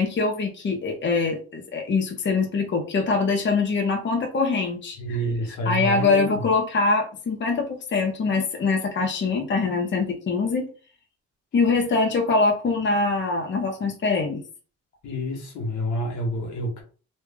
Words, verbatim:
que eu vi que é, é, isso que você me explicou, que eu tava deixando o dinheiro na conta corrente. Isso, aí agora eu vou colocar cinquenta por cento nessa, nessa caixinha, que tá rendendo cento e quinze, e o restante eu coloco na, nas ações perenes. Isso, eu, eu, eu